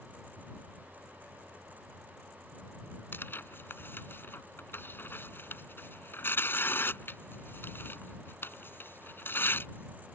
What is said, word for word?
(no speech)